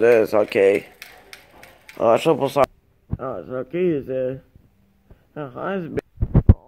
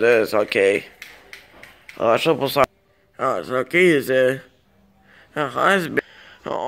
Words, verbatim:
This, ok. Ah, deixa eu pulsar. Ah, isso aqui é... Ah,